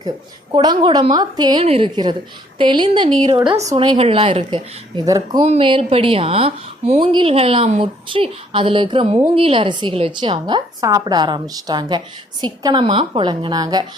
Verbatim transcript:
குடங்குடமாக தேன் இருக்கிறது, தெளிந்த நீரோட சுனைகள்லாம் இருக்குது. இதற்கும் மேற்படியாக மூங்கில்கள்லாம் முற்றி அதில் இருக்கிற மூங்கில் அரிசிகள் வச்சு அவங்க சாப்பிட ஆரம்பிச்சிட்டாங்க. சிக்கனமாக புழங்கினாங்க.